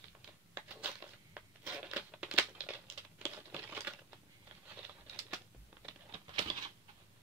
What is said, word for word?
(no speech)